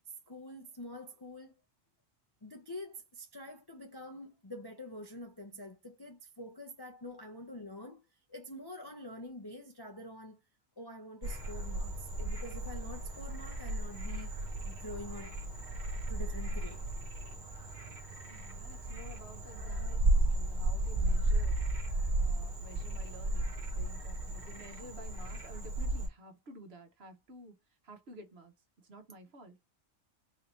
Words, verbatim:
school, small school, the kids strive to become the better version of themselves. The kids focus that no, I want to learn. It's more on learning based rather on, oh, I want to score marks. It- because if I'll not score mark, I'll not be growing on to different grade. Yeah, it's more about the examinations and how they measure uh, measure my learning. It's very important. If they measure by marks, I will definitely have to do that. Have to have to get marks. It's not my fault.